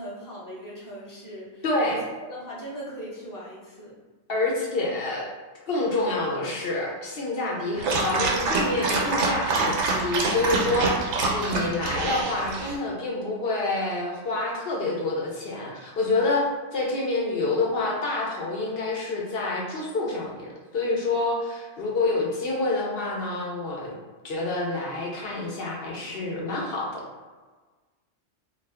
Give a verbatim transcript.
很好的一个城市，有机对，会的话真的可以去玩一次。而且更重要的是性价比很高，方便物价很低，所以说你来的话，真的并不会花特别多的钱。我觉得在这边旅游的话，大头应该是在住宿上面。所以说，如果有机会的话呢，我觉得来看一下还是蛮好的。